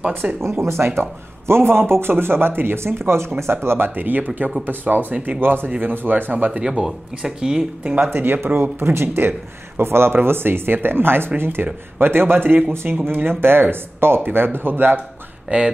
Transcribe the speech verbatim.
Pode ser, vamos começar então. Vamos falar um pouco sobre sua bateria. Eu sempre gosto de começar pela bateria, porque é o que o pessoal sempre gosta de ver no celular, se é uma bateria boa. Isso aqui tem bateria pro, pro dia inteiro. Vou falar pra vocês, tem até mais pro dia inteiro. Vai ter uma bateria com cinco mil miliampères-hora, top, vai rodar... É,